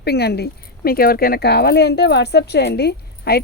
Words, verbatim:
Shopping అండి. మీకు ఎవరికైనా కావాలి అంటే వాట్సాప్ చేయండి.